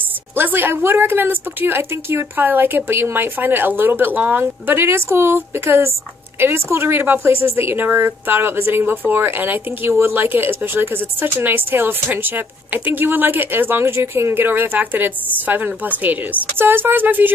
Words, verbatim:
Leslie, I would recommend this book to you. I think you would probably like it, but you might find it a little bit long. But it is cool because it is cool to read about places that you never thought about visiting before, and I think you would like it, especially because it's such a nice tale of friendship. I think you would like it as long as you can get over the fact that it's five hundred plus pages. So as far as my future